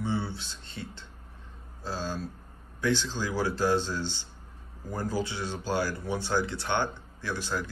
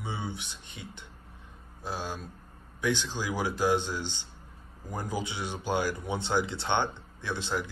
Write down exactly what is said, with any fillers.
moves heat. Um, basically what it does is when voltage is applied, one side gets hot, the other side